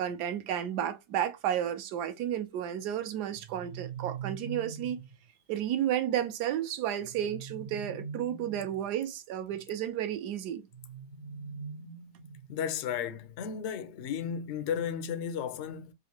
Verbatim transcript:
content can back backfire. So I think influencers must cont- co- continuously reinvent themselves while saying true, their, true to their voice, uh, which isn't very easy. That's right. And the re-intervention is often